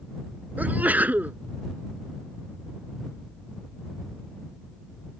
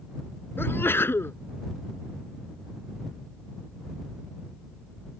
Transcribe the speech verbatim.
(no speech)